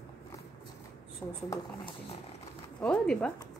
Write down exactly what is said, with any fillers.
So, subukan natin. Oh, di ba?